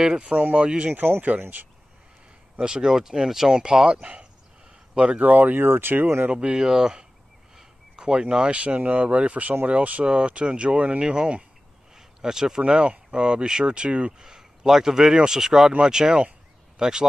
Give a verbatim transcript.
it from uh, using comb cuttings. This will go in its own pot, let it grow out a year or two, and it'll be uh, quite nice and uh, ready for somebody else uh, to enjoy in a new home. That's it for now. Uh, be sure to like the video and subscribe to my channel. Thanks a lot.